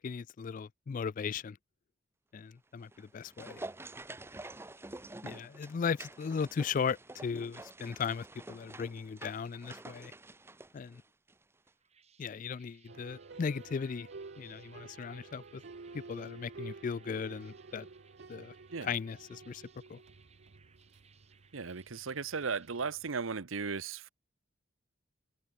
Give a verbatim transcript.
He needs a little motivation, and that might be the best way. Yeah, it life is a little too short to spend time with people that are bringing you down in this way, and yeah, you don't need the negativity, you know, you wanna surround yourself with people that are making you feel good and that the Yeah. kindness is reciprocal. Yeah, because like I said, uh, the last thing I want to do is